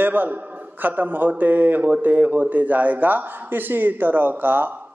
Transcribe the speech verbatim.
Level खत्म होते होते होते जाएगा। इसी तरह का